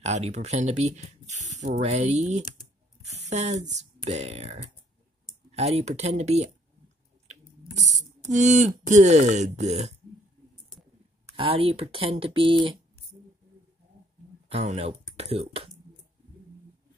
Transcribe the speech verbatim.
How do you pretend to be Freddy Fazbear? How do you pretend to be stupid? How do you pretend to be, I don't know, poop?